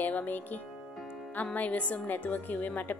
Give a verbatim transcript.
ඒවා මේකි. අම්මා ඉවසුම් නැතුව කිව්වේ මට